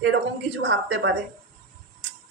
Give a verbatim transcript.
এরকম কিছু ভাবতে পারে।